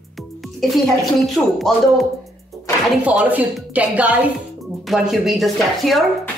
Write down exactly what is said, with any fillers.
if he helps me through. Although, I think for all of you tech guys, once you read the steps here,